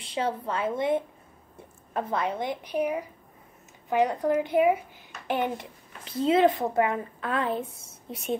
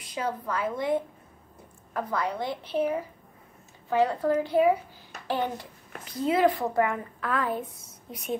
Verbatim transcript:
a violet, a violet hair, violet colored hair, and beautiful brown eyes. You see